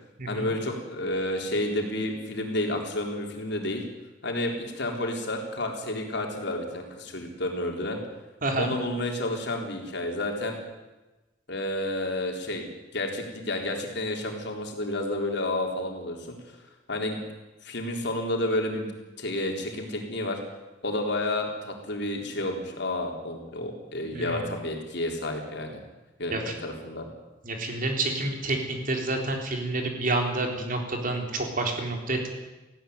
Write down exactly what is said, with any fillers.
Hı Hani, hı. böyle, çok, eee, şeyde bir film değil, aksiyonlu bir film de değil. Hani, iki tane polis var. Ka seri katil var bir tane kız çocuklarını öldüren. Hı hı. Onu bulmaya çalışan bir hikaye. Zaten eee, şey gerçek yani gerçekten yaşanmış olması da biraz da böyle aa falan oluyorsun. Hani filmin sonunda da böyle bir te- çekim tekniği var. O da bayağı tatlı bir şey olmuş. Aa o, o, e, yaratan bir Hmm. etkiye sahip yani Ya, yönetmen tarafından. ya filmlerin çekim teknikleri zaten filmleri bir anda bir noktadan çok başka bir noktaya